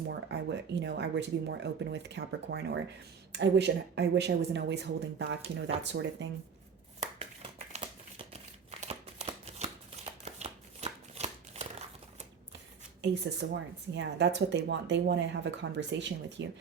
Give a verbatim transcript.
more, I would, you know, I were to be more open with Capricorn, or I wish, I wish I wasn't always holding back, you know, that sort of thing. Ace of Swords. Yeah, that's what they want. They want to have a conversation with you.